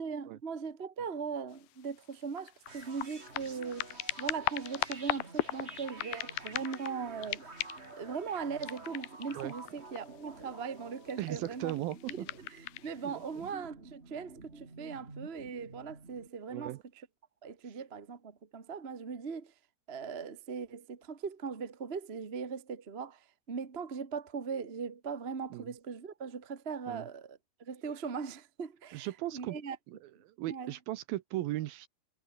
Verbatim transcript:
Et Ouais. moi, j'ai pas peur, heu, d'être au chômage parce que je me dis que, voilà, quand je vais trouver un truc dans lequel je vais être vraiment, heu, vraiment à l'aise et tout, même même si Ouais, je sais qu'il y a aucun travail dans lequel je vais vraiment exactement. kiffer. Mais bon, au moins, tu tu aimes ce que tu fais un peu et voilà, c'est c'est vraiment ce Ouais, que tu vas étudier, par exemple, un truc comme ça. Ben, je me dis, heu, c'est c'est tranquille quand je vais le trouver, c'est je vais y rester, tu vois? Mais tant que j'ai pas trouvé j'ai pas vraiment trouvé mmh, ce que je veux, bah, je préfère, ouais. heu, rester au chômage. Je pense qu'on Mais heu, oui, ouais. je pense que pour une fille